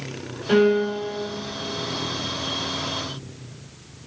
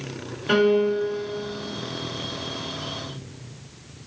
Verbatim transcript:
(no speech)